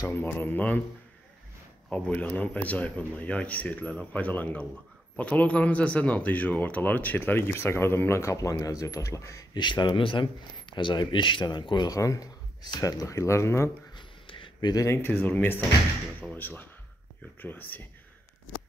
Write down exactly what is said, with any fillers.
Canlarından, aboylanan əcayibindən, yay kisvetlərdən faydalanqanlar. Patologlarımız əslən atıcı ortaları çiçekləri gipsa kardamından kaplan qəzdir taşlar. Eşiklərimiz həm əcayib eşiklərdən qoyulğan sifətli xillarından və də renk tezor mestanlar tanıcılar. Görürsünüz.